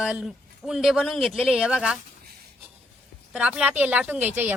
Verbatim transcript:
उंडे बनवून घेतलेले हे बघा. तर आपल्याला आता हे लाटून घ्यायचे.